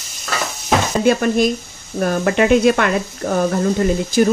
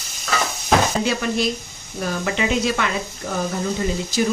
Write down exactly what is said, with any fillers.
आधी आपण हे बटाटे जे पाण्यात घालून ठेवलेले चिरून